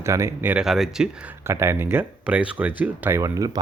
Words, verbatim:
தானே நேராக கதைச்சு கட்டாயம் நீங்கள் ப்ரைஸ் குறைச்சி ட்ரை பண்ணி